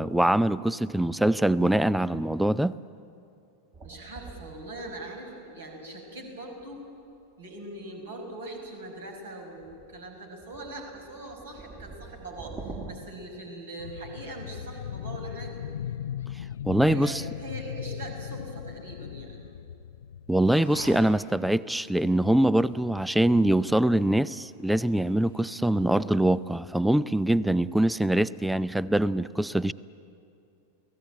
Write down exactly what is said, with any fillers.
وعملوا قصة المسلسل بناء على الموضوع ده؟ مش عارفة والله، أنا عارف يعني شكيت برضو، لأني برضو واحد في مدرسة والكلام ده، بس هو لا، بس هو صاحب، كان صاحب باباه، بس اللي في الحقيقة مش صاحب باباه ولا حاجة. والله بص متهيألي متهيألي مش، لا دي صدفة تقريبا يعني. والله بصي انا ما استبعدش، لان هم برضو عشان يوصلوا للناس لازم يعملوا قصة من ارض الواقع، فممكن جدا يكون السيناريست يعني خد باله ان القصة دي